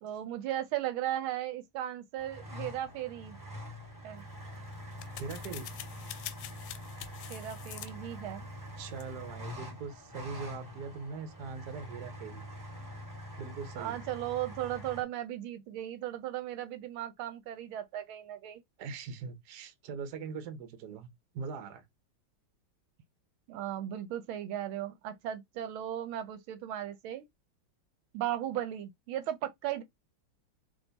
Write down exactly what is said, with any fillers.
तो मुझे ऐसे लग रहा है इसका आंसर हेरा फेरी है। हेरा फेरी? हेरा फेरी ही है। चलो भाई बिल्कुल सही जवाब दिया तुमने, इसका आंसर है हेरा फेरी, बिल्कुल सही। हाँ चलो, थोड़ा थोड़ा मैं भी जीत गई, थोड़ा थोड़ा मेरा भी दिमाग काम कर ही जाता है कहीं ना कहीं। चलो सेकंड क्वेश्चन पूछो, चलो मजा आ रहा है। हाँ बिल्कुल सही कह रहे हो। अच्छा चलो मैं पूछती हूँ तुम्हारे से, बाहुबली, ये तो पक्का ही